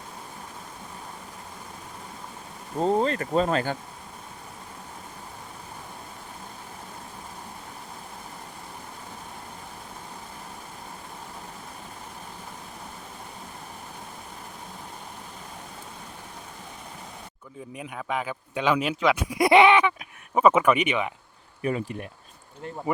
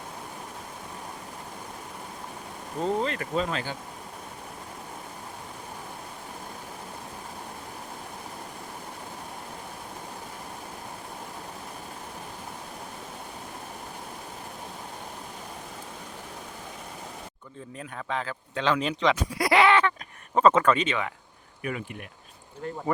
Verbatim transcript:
โอ้ยตะกั่วหน่อยครับคนอื่นเน้นหาปลาครับแต่เราเน้นจวดว่าปรากฏเขาดีเดียวอ่ะเดี๋ยวลองกินเลย